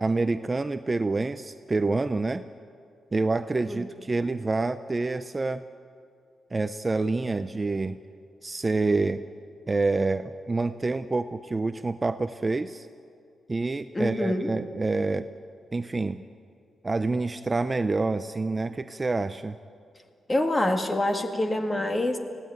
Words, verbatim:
americano e peruense, peruano, né? Eu acredito que ele vai ter essa, essa linha de ser, é, manter um pouco o que o último Papa fez e, é, Uhum. é, é, enfim, administrar melhor, assim, né? O que que você acha? Eu acho, eu acho que ele é mais